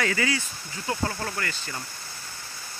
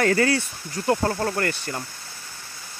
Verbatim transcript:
এদেরই জুতো follow follow করে এসেছিলাম।